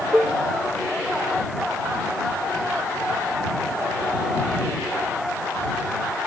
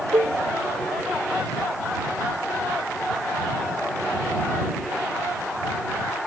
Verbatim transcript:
(no speech)